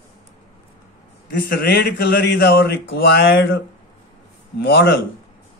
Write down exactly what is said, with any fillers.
This red color is our required model